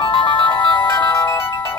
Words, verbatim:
(no speech)